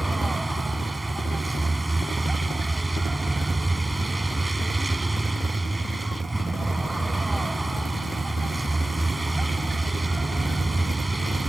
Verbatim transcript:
(no speech)